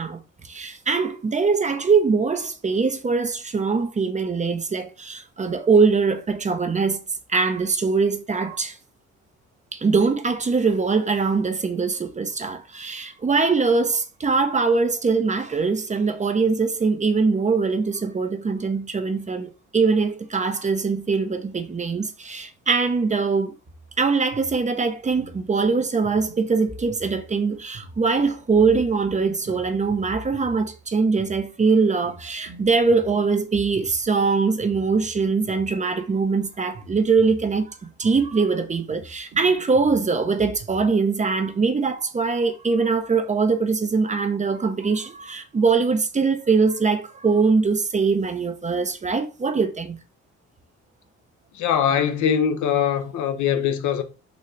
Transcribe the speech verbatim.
now. And there is actually more space for a strong female leads, like uh, the older protagonists and the stories that don't actually revolve around the single superstar. While uh, star power still matters, and the audiences seem even more willing to support the content driven film, even if the cast isn't filled with big names. And uh, I would like to say that I think Bollywood survives because it keeps adapting while holding on to its soul. And no matter how much it changes, I feel uh, there will always be songs, emotions, and dramatic moments that literally connect deeply with the people, and it grows uh, with its audience. And maybe that's why even after all the criticism and the competition, Bollywood still feels like home to say many of us, right? What do you think? Yeah, I think uh, uh, we have discussed